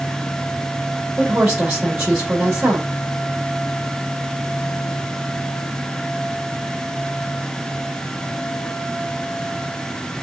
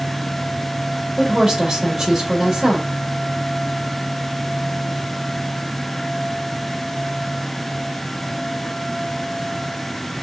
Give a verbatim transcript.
What horse dost thou choose for thyself?